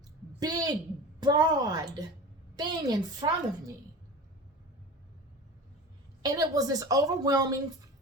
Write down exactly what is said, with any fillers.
big, broad thing in front of me. And it was this overwhelming